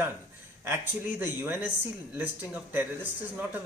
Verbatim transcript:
done. Actually, the U N S C listing of terrorists is not a